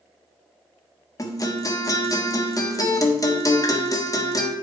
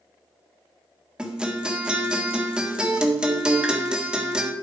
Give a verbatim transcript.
(no speech)